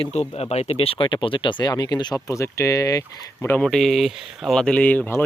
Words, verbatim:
কিন্তু বাড়িতে বেশ কয়েকটা প্রজেক্ট আছে, আমি কিন্তু সব প্রজেক্টে মোটামুটি আল্লাহ দিলে ভালো